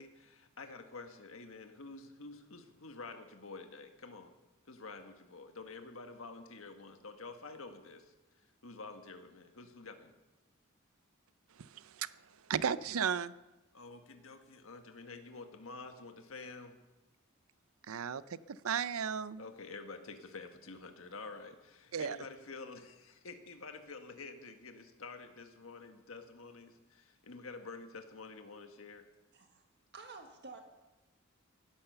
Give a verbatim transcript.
I got a question. Hey man, who's who's who's who's riding with your boy today? Come on, who's riding with your boy? Don't everybody volunteer at once. Don't y'all fight over this. Who's volunteering with me? Who's who got me? I got Sean. Okie dokie, Auntie Renee, you want the mods? You want the fam? I'll take the fam. Okay, everybody takes the fam for two hundred. All right. Yeah. Anybody feel anybody feel led to get it started this morning? Testimonies. Anybody got a burning testimony they want to share? I'll start.